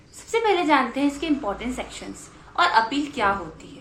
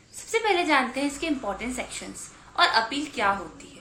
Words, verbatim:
सबसे पहले जानते हैं इसके इम्पोर्टेंट सेक्शंस और अपील क्या होती है।